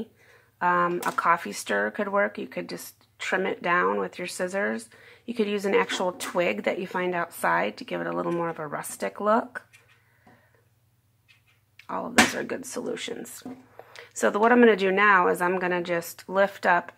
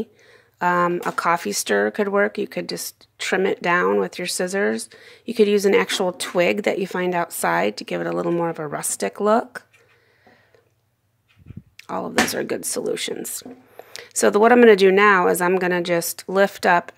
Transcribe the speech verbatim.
Um, a coffee stir could work. You could just trim it down with your scissors. You could use an actual twig that you find outside to give it a little more of a rustic look. All of those are good solutions. So the, what I'm going to do now is I'm going to just lift up